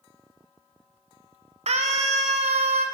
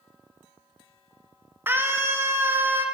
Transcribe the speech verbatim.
(no speech)